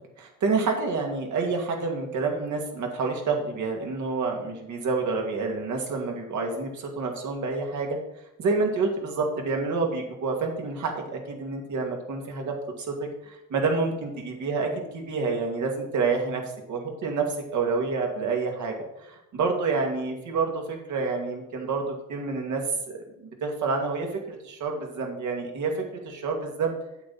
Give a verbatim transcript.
تاني حاجة يعني أي حاجة من كلام الناس ما تحاوليش تاخدي بيها، لإن هو مش بيزوّد ولا بيقلل، الناس لمّا بيبقوا عايزين يبسطوا نفسهم بأي حاجة زي ما أنتِ قُلتِ بالضبط بيعملوها وبيجيبوها، فأنتِ من حقِك أكيد إن أنتِ لمّا تكون في حاجة بتبسطِك ما دام ممكن تجيبيها أكيد جيبيها، يعني لازم تريّحي نفسِك وحُطّي لنفسِك أولوية قبل أي حاجة. برضه يعني في برضه فكرة يعني يمكن برضه كتير من الناس بتغفل عنها وهي فكرة الشعور بالذنب، يعني هي فكرة الشعور بالذنب